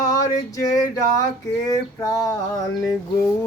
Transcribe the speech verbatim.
আর যে ডাকে প্রাণ গো